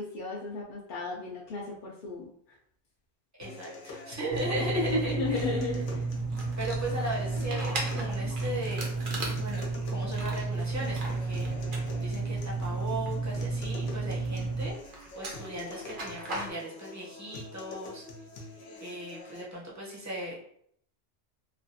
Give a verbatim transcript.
juiciosos, acostados, viendo clase por Zoom. Exacto. Pero pues a la vez sí hay como un este de, bueno, cómo son las regulaciones, porque dicen que tapabocas y así, pues hay gente o estudiantes que tenían familiares pues viejitos, eh, pues de pronto pues si se